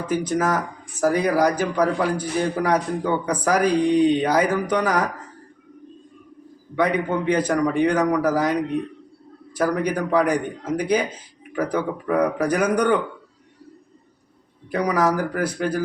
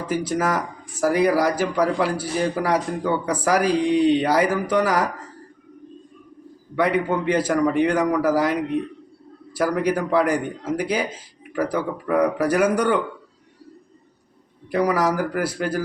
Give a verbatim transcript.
ప్రవర్తించిన, సరిగా రాజ్యం పరిపాలించి చేయకుండా అతనికి ఒక్కసారి ఈ ఆయుధంతోన బయటికి పంపించచ్చు అనమాట. ఈ విధంగా ఉంటుంది ఆయనకి చర్మగీతం పాడేది. అందుకే ప్రతి ఒక్క ప్ర ప్రజలందరూ ముఖ్యంగా మన ఆంధ్రప్రదేశ్ ప్రజలు